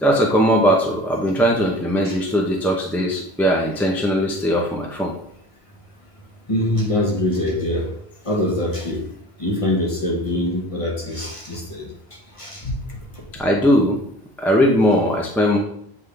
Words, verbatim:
That's a common battle. I've been trying to implement digital detox days where I intentionally stay off my phone. Mm, that's a great idea. How does that feel? Do you find yourself doing other things instead? I do. I read more. I spend